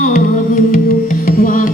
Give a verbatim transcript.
ആവുന്നു.